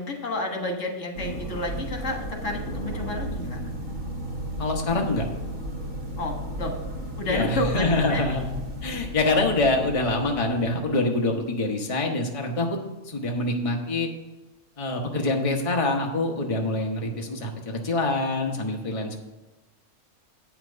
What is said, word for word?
Mungkin kalau ada bagian yang kayak gitu lagi, kakak tertarik untuk mencoba lagi, kak? Kalau sekarang enggak. Oh, loh, udah ya. Itu kan? Ya karena udah udah lama kan, udah aku dua ribu dua puluh tiga resign dan sekarang tuh aku sudah menikmati uh, pekerjaanku yang sekarang. Aku udah mulai ngerintis usaha kecil-kecilan sambil freelance